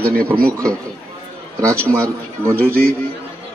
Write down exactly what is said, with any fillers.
आदरणीय प्रमुख राजकुमार गंजू जी,